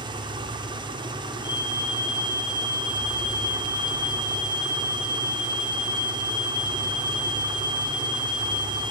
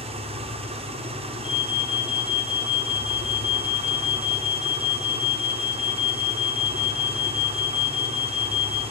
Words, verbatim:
(no speech)